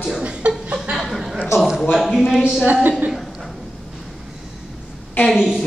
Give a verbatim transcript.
of what you may say? Anything.